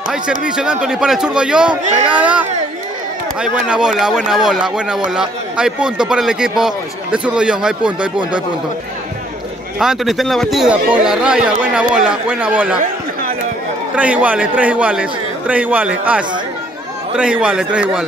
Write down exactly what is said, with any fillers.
Hay servicio de Anthony para el zurdo John. Pegada. Hay buena bola, buena bola, buena bola. Hay punto para el equipo de zurdo John. Hay punto, hay punto, hay punto. Anthony está en la batida por la raya. Buena bola, buena bola. Tres iguales, tres iguales, tres iguales. As. Tres iguales, tres iguales.